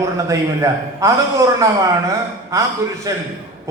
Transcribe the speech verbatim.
പൂർണ്ണതയുമില്ല. അത് പൂർണ്ണമാണ്. ആ പുരുഷൻ